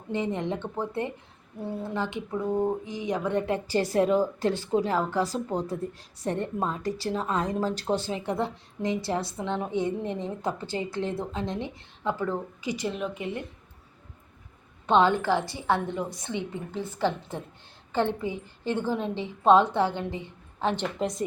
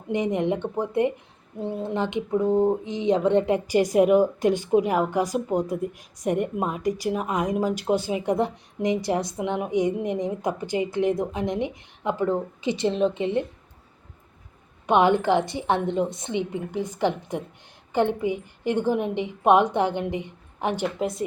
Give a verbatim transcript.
నేను వెళ్ళకపోతే నాకు ఇప్పుడు ఈ ఎవరు అటాక్ చేశారో తెలుసుకునే అవకాశం పోతుంది. సరే, మాట ఇచ్చిన ఆయన మంచి కోసమే కదా నేను చేస్తున్నాను, ఏది నేనేమి తప్పు చేయట్లేదు అని అప్పుడు కిచెన్లోకి వెళ్ళి పాలు కాచి అందులో స్లీపింగ్ పిల్స్ కలుపుతుంది. కలిపి ఇదిగోనండి పాలు తాగండి అని చెప్పేసి